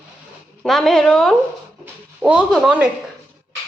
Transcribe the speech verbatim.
না মেহেরুন, ওজন অনেক।